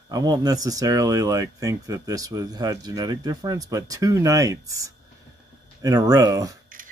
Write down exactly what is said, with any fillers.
I won't necessarily like think that this was had genetic difference, but two nights in a row